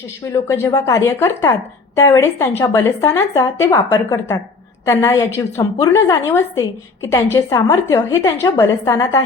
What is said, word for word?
यशस्वी लोक जेव्हा कार्य करतात त्यावेळेस त्यांच्या बलस्थानाचा ते वापर करतात. त्यांना याची संपूर्ण जाणीव असते की त्यांचे सामर्थ्य हे त्यांच्या बलस्थानात आहे.